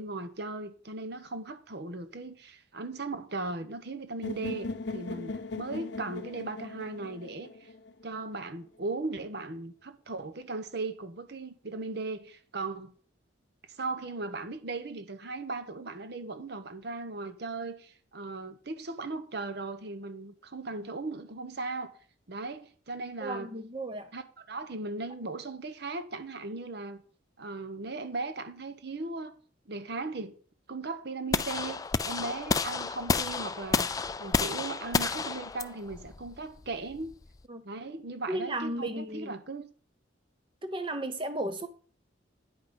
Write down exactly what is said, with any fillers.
ngoài chơi cho nên nó không hấp thụ được cái ánh sáng mặt trời, nó thiếu vitamin D, thì mình mới cần cái D ba K hai này để cho bạn uống để bạn hấp thụ cái canxi cùng với cái vitamin D. Còn sau khi mà bạn biết đi, ví dụ từ hai đến ba tuổi bạn đã đi vững rồi, bạn ra ngoài chơi uh, tiếp xúc ánh mặt trời rồi thì mình không cần cho uống nữa cũng không sao. Đấy, cho nên là thay vào đó thì mình nên bổ sung cái khác, chẳng hạn như là uh, nếu em bé cảm thấy thiếu đề kháng thì cung cấp vitamin C. Em bé ăn không tiêu hoặc là kiểu ăn thức vitamin tăng thì mình sẽ cung cấp kẽm. Đấy, như vậy đó, chứ không nhất thiết là cứ tức nghĩa là mình sẽ bổ sung